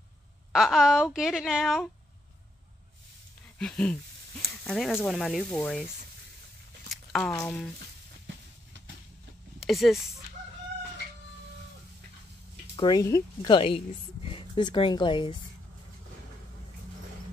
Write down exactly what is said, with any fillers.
Uh-oh, get it now. I think that's one of my new boys. Um, is this green glaze? This green glaze.